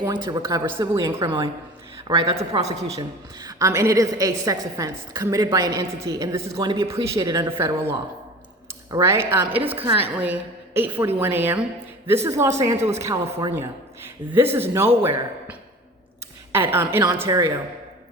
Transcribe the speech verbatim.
going to recover civilly and criminally. All right, that's a prosecution. Um, and it is a sex offense committed by an entity, and this is going to be appreciated under federal law. All right, um, it is currently eight forty-one a.m. This is Los Angeles, California. This is nowhere at um, in Ontario.